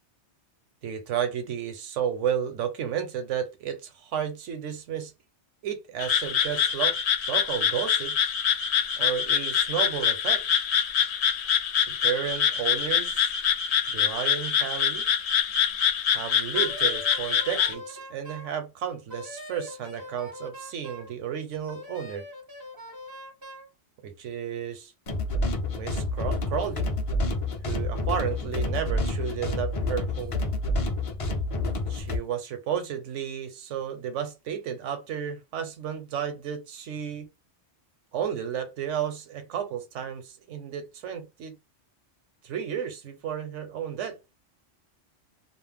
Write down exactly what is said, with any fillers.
The tragedy is so well documented that it's hard to dismiss it as a just lo- local gossip or a snowball effect. The current owners, the Ryan family, have lived there for decades and have countless first-hand accounts of seeing the original owner, which is Miss Craw- Crawley, who apparently never truly left her home. She was reportedly so devastated after her husband died that she only left the house a couple times in the twenty-three years before her own death.